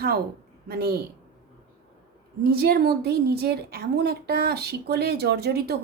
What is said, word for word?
কোথাও মানে নিজের মধ্যেই নিজের এমন একটা শিকলে জর্জরিত